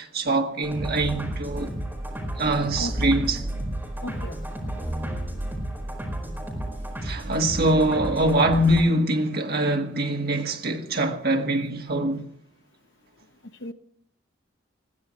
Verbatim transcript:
shocking into uh, screens. Uh, so, uh, what do you think uh, the next chapter will hold? Actually,